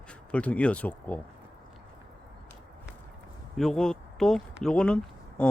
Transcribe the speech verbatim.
벌통 이어줬고, 요것도 요거는